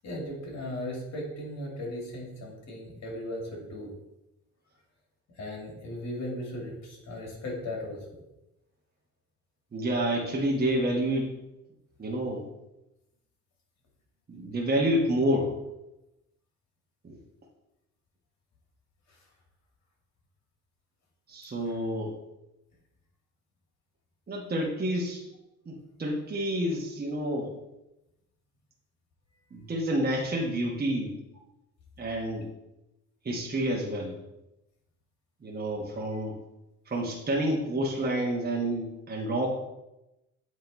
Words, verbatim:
Yeah, you c- uh, respecting your tradition is something everyone should do, and even we should uh, respect that also. Yeah, actually they value it, you know, they value it more. So, you know, Turkey's Turkey is, you know, there is a natural beauty and history as well, you know, from from stunning coastlines and and rock